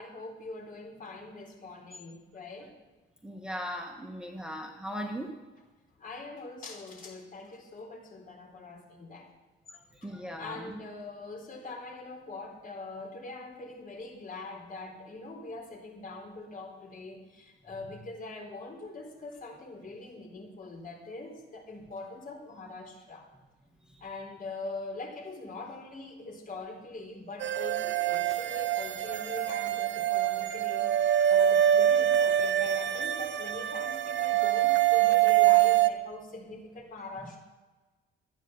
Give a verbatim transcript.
I hope you are doing fine this morning, right? Yeah, Megha, how are you? I am also good. Thank you so much, Sultana, for asking that. Yeah, And uh, Sultana, you know what? Uh, today I'm feeling very glad that you know we are sitting down to talk today uh, because I want to discuss something really meaningful. That is the importance of Maharashtra. And uh, like it is not only historically but also socially, culturally, and uh, economically, uh, it's very important. And I think that many times people don't fully realize like how significant Maharashtra